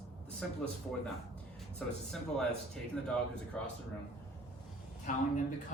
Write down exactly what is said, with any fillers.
the simplest for them. So it's as simple as taking the dog who's across the room, telling them to come